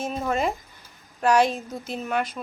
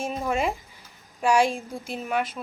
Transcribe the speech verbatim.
দিন ধরে প্রায় দু তিন মাস